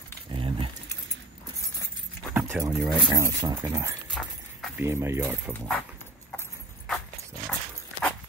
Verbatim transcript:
And I'm telling you right now, it's not gonna be in my yard for long. So